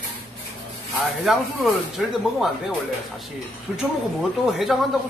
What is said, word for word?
아 해장술은 절대 먹으면 안 돼요 원래 사실. 술 처먹고 뭐 또 해장한다고